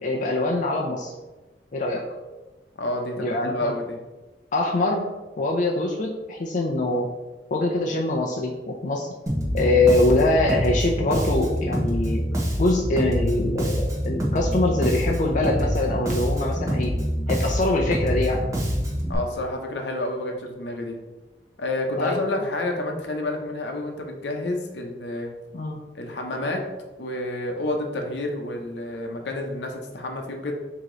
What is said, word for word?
يبقى الوان علم مصر. ايه رايك؟ اه دي تبقى يبقى حلوة أوي دي. احمر وابيض واسود، بحيث انه وجه كده شم مصري وفي مصر. آه وده هيشد برضه يعني جزء الكاستمرز اللي بيحبوا البلد مثلا، او اللي هم مثلا هي هيتاثروا بالفكره دي يعني. اه الصراحة فكرة حلوة أوي، ما جاتش في دماغي دي. آه كنت عايز أقول ايوه. لك حاجة كمان تخلي بالك منها أوي وأنت بتجهز ال- مم. الحمامات وأوض التغيير والمكان اللي الناس هتستحمى فيه وكده.